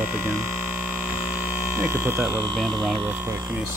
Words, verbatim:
up again. I could put that rubber band around it real quick. Give me a